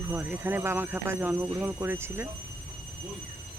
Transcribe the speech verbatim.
ঘর, এখানে বামাখ্যাপা জন্মগ্রহণ করেছিলেন।